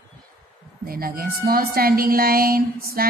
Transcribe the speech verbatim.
Then again small standing line, slant